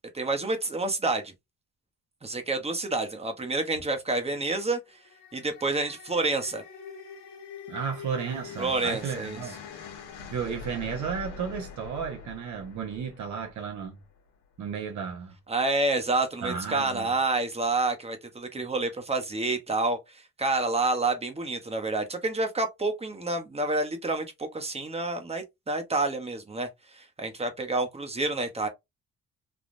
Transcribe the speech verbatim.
Tem mais uma, uma cidade. Você quer duas cidades. A primeira que a gente vai ficar é Veneza e depois a gente Florença. Ah, Florença. Florença, ah, isso. Viu? E Veneza é toda histórica, né? Bonita lá, aquela no, no meio da, Ah, é, exato, no da meio dos água. canais lá, que vai ter todo aquele rolê pra fazer e tal. Cara, lá, lá é bem bonito, na verdade. Só que a gente vai ficar pouco, em- na, na verdade, literalmente pouco assim na, na, I- na Itália mesmo, né? A gente vai pegar um cruzeiro na Itália.